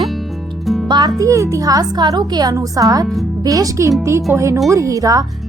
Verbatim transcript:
भारतीय इतिहासकारों के अनुसार बेशकीमती कोहिनूर हीरा